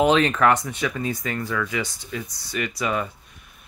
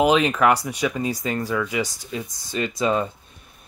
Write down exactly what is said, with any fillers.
Quality and craftsmanship in these things are just, it's, it's, uh,